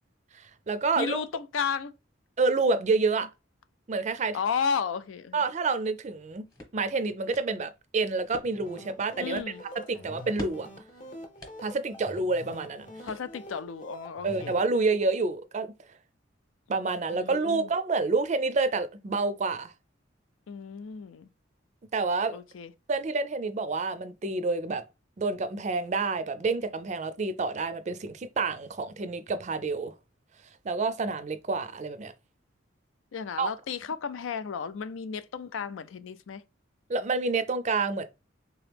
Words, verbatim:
แล้วก็มีรูตรงกลางเออรูแบบเยอะๆอ่ะเหมือนคล้ายอ๋อโอเคโอๆเคก็ถ้าเรานึกถึงไม้เทนนิสมันก็จะเป็นแบบเอ็นแล้วก็มีรูใช่ปะแต่อืมนี้มันเป็นพลาสติกแต่ว่าเป็นรูอะพลาสติกเจาะรูอะไรประมาณนั้นอะพลาสติกเจาะรูอ๋อโอเออเคแต่ว่ารูเยอะๆอยู่ก็ประมาณนั้นแล้วก็ลูกก็เหมือนลูกเทนนิสเลยแต่เบากว่าอืมแต่ว่าโอเคเพื่อนที่เล่นเทนนิสบอกว่ามันตีโดยแบบโดนกำแพงได้แบบเด้งจากกำแพงแล้วตีต่อได้มันเป็นสิ่งที่ต่างของเทนนิสกับพาเดลแล้วก็สนามเล็กกว่าอะไรแบบเนี้ย เดี๋ยวนะเราตีเข้ากำแพงเหรอมันมีเน็ตตรงกลางเหมือนเทนนิสไหมแล้วมันมีเน็ตตรงกลางเหมือน